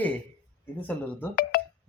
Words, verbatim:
இது சொல்லுறது